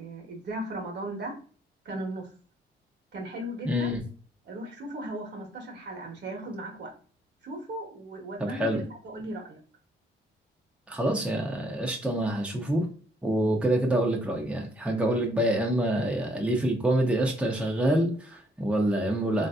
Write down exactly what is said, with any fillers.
اتذاع في رمضان ده كان النص، كان حلو جدا. امم روح شوفوا، هو خمستاشر حلقة، مش هياخد معاك وقت. شوفوا و- طب واتمنى حلو. ترجع تقول لي رأيك. خلاص يا قشطة، أنا هشوفه وكده كده أقول لك رأيي. يعني حاجة أقول لك بقى، يا إما ليه في الكوميدي قشطة شغال، ولا يا إما لا.